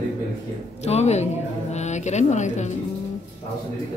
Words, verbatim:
Oh Belgia. Nah, kirain orang Italia. Tahu sendiri.